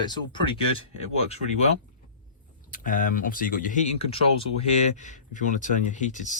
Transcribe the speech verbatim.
It's all pretty good. It works really well. Um, obviously you've got your heating controls all here. If you want to turn your heated